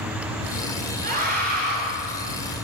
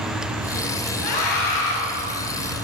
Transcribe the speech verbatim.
(no speech)